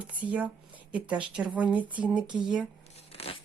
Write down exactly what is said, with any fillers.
І теж червоні цінники є.